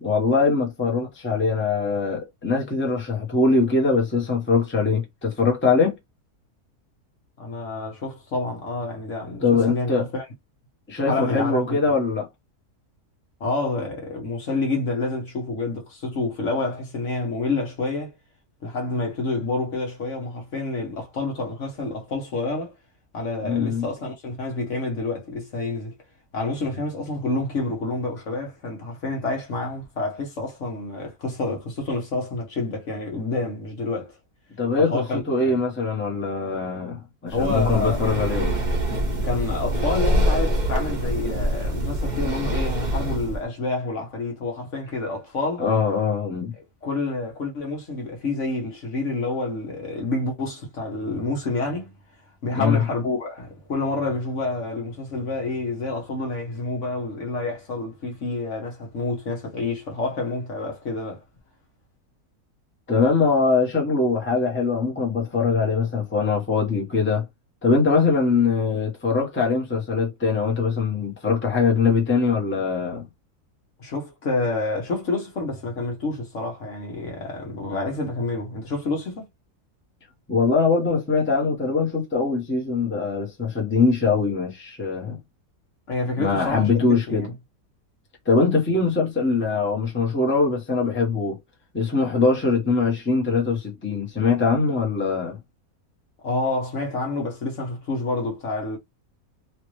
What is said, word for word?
والله ما اتفرجتش عليه انا، ناس كتير رشحتهولي وكده بس لسه ما اتفرجتش عليه. انت اتفرجت عليه؟ انا شفته طبعا، اه يعني ده طب مسلسل يعني انت حرفيا حلقة شايفه من حلو العالم. وكده ولا لا؟ اه مسلي جدا، لازم تشوفه بجد. قصته في الاول هتحس ان هي مملة شوية لحد ما يبتدوا يكبروا كده شوية. وهم حرفيا الابطال بتوع المسلسل اطفال صغيرة. على لسه امم. اصلا الموسم الخامس بيتعمل دلوقتي، لسه هينزل. على الموسم الخامس اصلا كلهم كبروا، كلهم بقوا شباب، فانت حرفيا انت عايش معاهم، فهتحس اصلا قصة قصته نفسها اصلا هتشدك يعني قدام مش دلوقتي. طب ايه فالحوار كان، قصته ايه مثلا ولا عشان هو ممكن ابقى اتفرج عليه؟ كان أطفال يعني، عارف عامل زي آه، مسلسل كده اللي هم إيه، حاربوا الأشباح والعفاريت. هو حرفيا كده أطفال. اه اه. كل كل موسم بيبقى فيه زي الشرير اللي هو ال- البيج بوس بتاع الموسم يعني. بيحاولوا امم. يحاربوه بقى. كل مرة بيشوف بقى المسلسل بقى إيه، إزاي الأطفال دول هيهزموه بقى، وإيه اللي هيحصل. في في ناس هتموت، في ناس هتعيش. فالحوار كان ممتع بقى في كده بقى. تمام، هو شكله حاجة حلوة، ممكن ابقى اتفرج عليه مثلا في وانا فاضي وكده. طب انت مثلا اتفرجت عليه مسلسلات تاني، او انت مثلا اتفرجت على حاجة اجنبي تاني ولا؟ شفت آه، شفت لوسيفر بس ما كملتوش الصراحة يعني. آه، عايز بكمله. أنت شفت لوسيفر؟ والله انا برضه سمعت عنه تقريبا، شفت اول سيزون بس ما شدنيش قوي، مش هي فكرته ما الصراحة حبيتهوش شدتني كده. يعني. طب انت في مسلسل هو مش مشهور قوي بس انا بحبه، اسمه حداشر اتنين وعشرين تلاتة وستين، سمعت عنه ولا؟ اه سمعت عنه بس لسه ما شفتوش برضه. بتاع